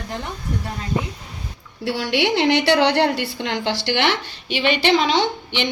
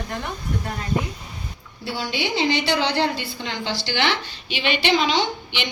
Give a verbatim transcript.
చూద్దానండి. ఇదిగోండి నేనైతే రోజాలు తీసుకున్నాను ఫస్ట్గా. ఇవైతే మనం